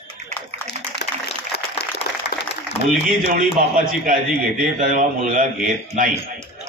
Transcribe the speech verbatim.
मुलगी जेवढी बापाची काळजी घेते तेव्हा मुलगा घेत नाही.